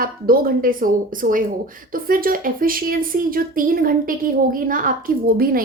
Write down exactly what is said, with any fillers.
आप दो घंटे सो सोए हो तो फिर जो एफिशिएंसी जो तीन घंटे की होगी ना आपकी, वो भी नहीं